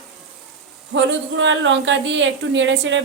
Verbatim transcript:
হলুদ গুঁড়ো আর লঙ্কা দিয়ে একটু নেড়ে চেড়ে